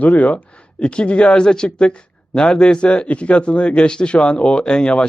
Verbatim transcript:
duruyor. iki gigahertz'e çıktık. Neredeyse iki katını geçti şu an o en yavaş